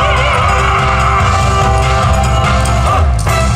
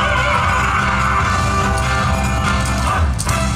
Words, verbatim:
(no speech)